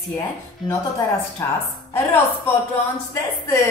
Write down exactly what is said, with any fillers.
No to teraz czas rozpocząć testy!